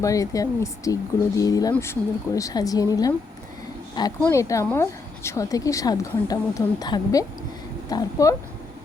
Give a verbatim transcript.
এবার এতে আমি স্টিকগুলো দিয়ে দিলাম, সুন্দর করে সাজিয়ে নিলাম। এখন এটা আমার ছ থেকে সাত ঘন্টা মতন থাকবে। তারপর